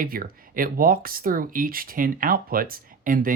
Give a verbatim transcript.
behavior. It walks through each ten outputs and then